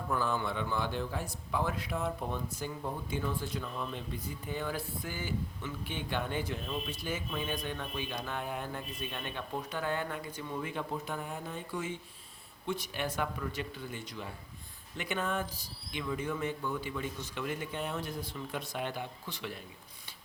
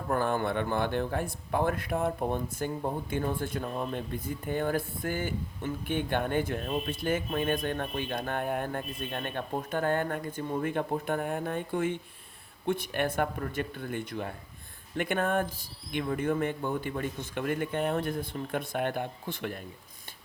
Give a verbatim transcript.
प्रणाम, हर हर Mahadev. Guys, power star Pawan Singh बहुत दिनों से चुनाव में बिजी थे और इससे उनके गाने जो हैं वो पिछले एक महीने से ना कोई गाना आया है, ना किसी गाने का पोस्टर आया, ना किसी मूवी का पोस्टर आया, ना ही कोई कुछ ऐसा प्रोजेक्ट रिलीज हुआ है। लेकिन आज की वीडियो में एक बहुत ही बड़ी खुशखबरी लेके आया हूँ जिसे सुनकर शायद आप खुश हो जाएंगे।